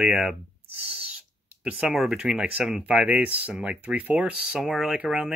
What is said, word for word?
Yeah, but somewhere between like seven five eighths and like three fourths, somewhere like around there.